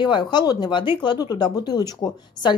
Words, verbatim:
Наливаю холодной воды, кладу туда бутылочку с